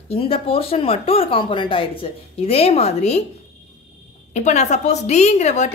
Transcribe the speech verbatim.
இந்த போர்ஷன் மட்டும் ஒரு காம்போனன்ட் ஆயிடுச்சு. இதே மாதிரி இப்போ நான் சப்போஸ் டிங்கிற